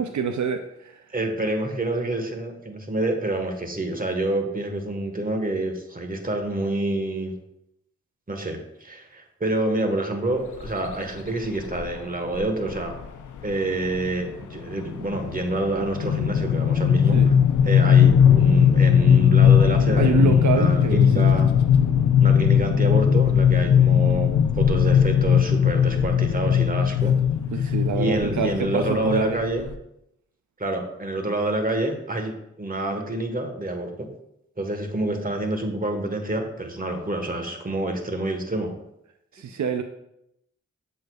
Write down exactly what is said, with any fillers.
que no se dé. Esperemos que no, que, se, que no se me dé, pero vamos, que sí. O sea, yo pienso que es un tema que hay que estar muy... No sé. Pero mira, por ejemplo, o sea, hay gente que sí que está de un lado o de otro. O sea, eh, bueno, yendo a, a nuestro gimnasio, que vamos al mismo, sí. eh, hay un, en un lado de la acera hay un local una clínica, una clínica antiaborto en la que hay como fotos de fetos súper descuartizados y da asco. Sí, la y, el, y en el otro lado de la calle, claro, en el otro lado de la calle hay una clínica de aborto. Entonces es como que están haciéndose un poco la competencia, pero es una locura, o sea, es como extremo y extremo. Sí, sí, hay